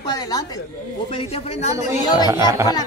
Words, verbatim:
para adelante. Vos pediste frenarle. Y yo venía con la